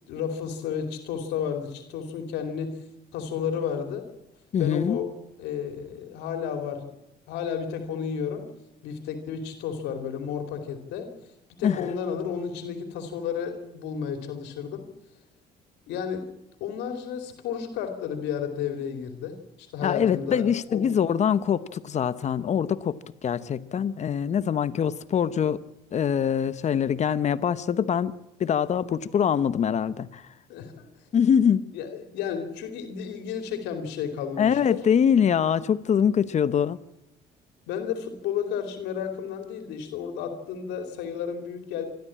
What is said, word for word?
Ruffles'ta ve Cheetos'ta vardı. Cheetos'un kendi tasoları vardı. Ben hı hı. o e, hala var. Hala bir tek onu yiyorum. Biftekli bir Cheetos var böyle mor pakette. Bir tek ondan alır. Onun içindeki tasoları bulmaya çalışırdım. Yani onlar sporcu kartları bir ara devreye girdi. İşte Ya evet ben hayatımda işte biz o. oradan koptuk zaten. Orada koptuk gerçekten. Ee, ne zaman ki o sporcu e, şeyleri gelmeye başladı ben bir daha da abur cubur almadım herhalde. Ya- Yani çünkü ilgini çeken bir şey Evet kalmamıştır. değil ya çok tadım kaçıyordu. Ben de futbola karşı merakımdan değil de işte orada attığında sayıların büyük gel